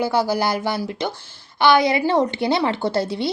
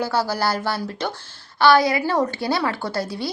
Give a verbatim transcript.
ಆಗಲ್ಲ ಅಲ್ವಾ ಅಂದ್ಬಿಟ್ಟು ಆ ಎರಡನ್ನ ಒಟ್ಟಿಗೆ ಮಾಡ್ಕೋತಾ ಇದ್ದೀವಿ.